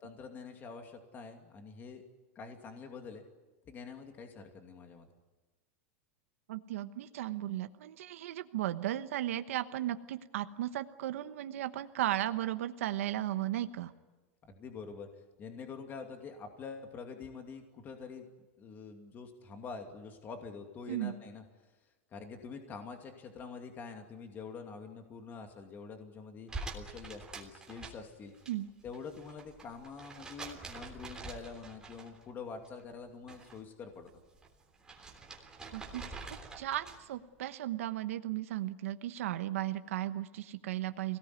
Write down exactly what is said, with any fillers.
तंत्रज्ञानाची आवश्यकता आहे आणि हे काही चांगले बदल आहे, ते घेण्यामध्ये काहीच हरकत नाही माझ्या मते. अगदी, अगदी छान बोललात. म्हणजे हे जे बदल झाले ते आपण नक्कीच आत्मसात करून म्हणजे आपण काळाबरोबर चालायला हवं, नाही का? अगदी बरोबर. जेणेकरून काय होतं, की आपल्या प्रगतीमध्ये कुठेतरी अ, जो थांबा आहे, तो जो स्टॉप येतो, तो येणार हं. नाही ना. कारण की तुम्ही कामाच्या क्षेत्रामध्ये काय आहे ना, तुम्ही जेवढं नाविन्यपूर्ण असाल, जेवढ्या तुमच्यामध्ये कौशल्य असतील, स्किल्स असतील, हं. तेवढं तुम्हाला ते कामामध्ये मन रमून जायला म्हणा किंवा मग पुढे वाटचाल करायला तुम्हाला सोयीस्कर पडतं. अगदीच खूप छान सोप्या शब्दामध्ये तुम्ही सांगितलं, की शाळेबाहेर काय गोष्टी शिकायला पाहिजे.